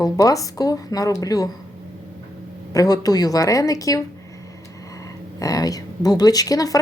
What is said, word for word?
колбаску, нароблю, приготую вареників, бублички на фарширую.